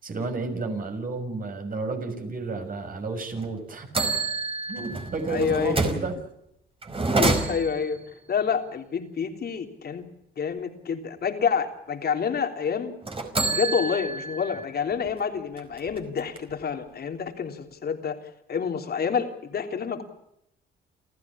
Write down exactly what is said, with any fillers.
سليمان عيد لما قال لهم ده انا راجل كبير على على وش موت. فاكر ايوه ايوه الموقف ده؟ ايوه ايوه لا لا البيت بيتي كان جامد جدا. رجع رجع لنا ايام بجد والله مش مبالغ. رجع لنا ايام عادل امام، ايام الضحك ده فعلا، ايام ضحك المسلسلات ده، ايام المسرح، ايام الضحك اللي احنا